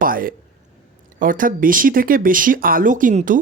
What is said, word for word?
পায়। অর্থাৎ বেশি থেকে বেশি আলো কিন্তু